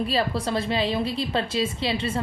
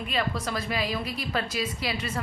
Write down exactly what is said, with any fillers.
आपको समझ में आई होंगी कि परचेज़ की एंट्रीज